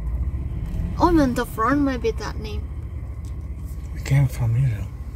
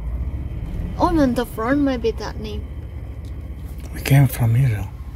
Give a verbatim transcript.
Oh, and the front might be that name. We came from Israel.